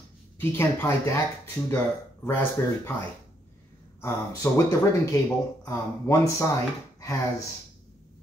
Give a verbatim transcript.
Pecan Pie D A C to the Raspberry Pi. Um, so with the ribbon cable, um, one side has